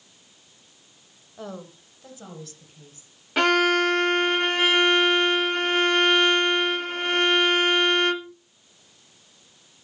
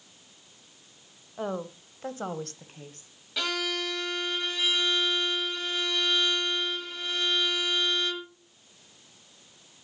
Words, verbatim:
Oh, that's always the case.